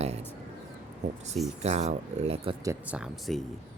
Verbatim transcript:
แปด หก สี่ เก้า และก็เจ็ด สาม สี่